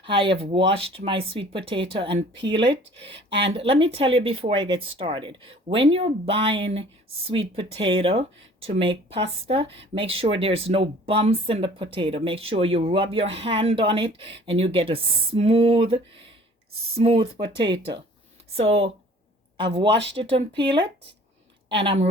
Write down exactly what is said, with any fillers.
I have washed my sweet potato and peel it. And let me tell you before I get started, when you're buying sweet potato to make pasta, make sure there's no bumps in the potato. Make sure you rub your hand on it and you get a smooth, smooth potato. So I've washed it and peeled it, and I'm